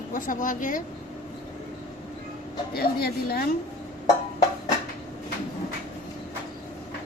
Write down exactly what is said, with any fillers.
বসাবো আগে তেল দিয়ে দিলাম